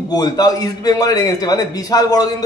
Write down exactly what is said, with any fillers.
গোল, তাও ইস্ট বেঙ্গলের এগেনস্টে, মানে বিশাল বড় কিন্তু